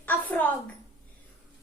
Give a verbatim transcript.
A frog.